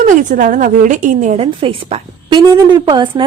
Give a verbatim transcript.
മികച്ചതാണ് നവ്യയുടെ ഈ നേടൻ face pack. പിന്നെ ഇതിന്റെ ഒരു പേഴ്സണൽ